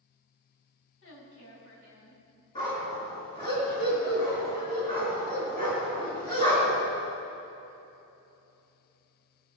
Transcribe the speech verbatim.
I don't care for him.